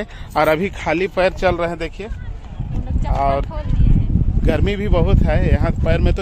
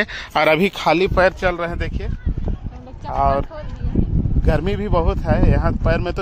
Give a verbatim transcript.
और अभी खाली पैर चल रहे हैं देखिए, और गर्मी भी बहुत है यहाँ पैर में तो